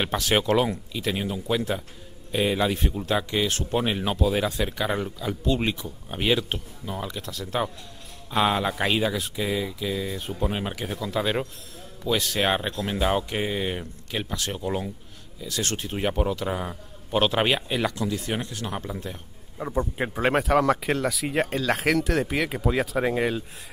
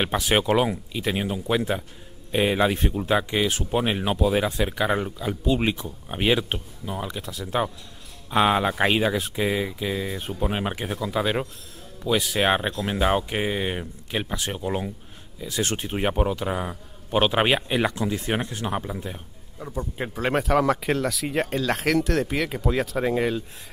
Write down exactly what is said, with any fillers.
el Paseo Colón y teniendo en cuenta eh, la dificultad que supone el no poder acercar al, al público abierto, no al que está sentado, a la caída que, que, que supone el Marqués de Contadero, pues se ha recomendado que, que el Paseo Colón eh, se sustituya por otra por otra vía en las condiciones que se nos ha planteado. Claro, porque el problema estaba más que en la silla, en la gente de pie que podía estar en el